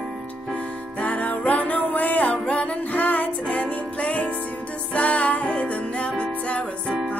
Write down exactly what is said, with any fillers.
that I'll run away, I'll run and hide to any place you decide. They'll never tear us apart.